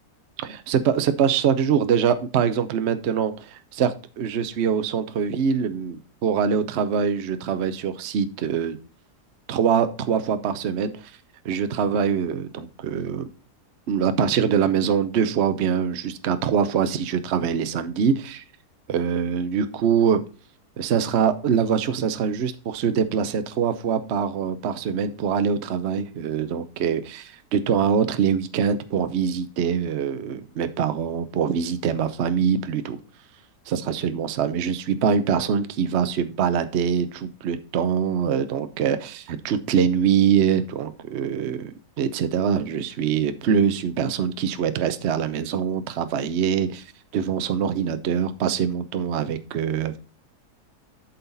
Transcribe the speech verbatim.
C'est pas, c'est pas chaque jour. Déjà, par exemple, maintenant, certes, je suis au centre-ville. Pour aller au travail, je travaille sur site euh, trois, trois fois par semaine. Je travaille euh, donc euh, à partir de la maison deux fois ou bien jusqu'à trois fois si je travaille les samedis. Euh, du coup, ça sera, la voiture, ça sera juste pour se déplacer trois fois par, euh, par semaine pour aller au travail. Euh, donc, euh, de temps à autre, les week-ends pour visiter euh, mes parents, pour visiter ma famille plutôt. Ça sera seulement ça. Mais je ne suis pas une personne qui va se balader tout le temps, euh, donc euh, toutes les nuits, euh, donc, euh, et cetera. Je suis plus une personne qui souhaite rester à la maison, travailler devant son ordinateur, passer mon temps avec, euh,